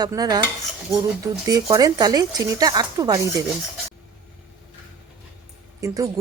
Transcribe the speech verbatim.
আপনারা গরুর দুধ দিয়ে করেন তাহলে চিনিটা একটু বাড়িয়ে দেবেন, কিন্তু